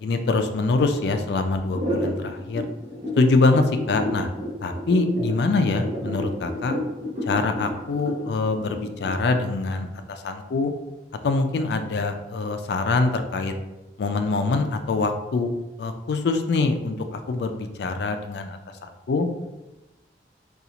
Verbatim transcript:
Ini terus-menerus ya selama dua bulan terakhir. Setuju banget sih, Kak. Nah, tapi gimana ya menurut Kakak cara aku, eee, berbicara dengan atasanku atau mungkin ada, eee, saran terkait momen-momen atau waktu, eee, khusus nih untuk aku berbicara dengan atasanku?